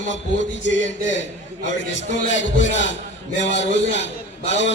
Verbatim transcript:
పోటీ చేయంటే ఆవిడకి ఇష్టం లేకపోయినా మేము ఆ రోజున బలవంతంగా